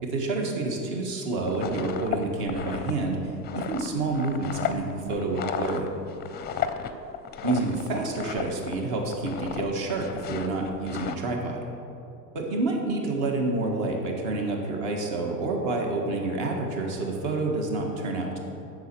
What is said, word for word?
If the shutter speed is too slow and you're holding the camera by hand, even small movements can make the photo look blurry. Using faster shutter speed helps keep details sharp if you're not using a tripod. But you might need to let in more light by turning up your I S O or by opening your aperture so the photo does not turn out